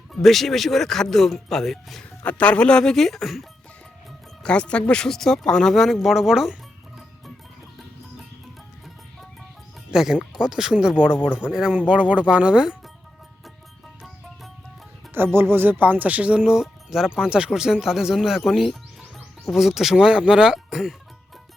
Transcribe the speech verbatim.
বেশি বেশি করে খাদ্য পাবে। আর তার ফলে হবে কি, গাছ থাকবে সুস্থ, পান হবে অনেক বড় বড়। দেখেন কত সুন্দর বড় বড় পান, এরকম বড় বড় পান হবে। তা বলবো যে পান চাষের জন্য, যারা পান চাষ করছেন তাদের জন্য এখনই উপযুক্ত সময়। আপনারা